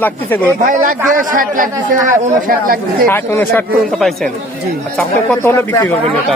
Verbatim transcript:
লাগতেছে ভাই লাগছে ষাট লাগতেছে উনষাট লাগতেছে ষাট উনষাট পর্যন্ত পাইছেন। আচ্ছা আপনি কত হলে বিক্রি করবেন এটা?